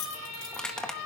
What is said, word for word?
(no speech)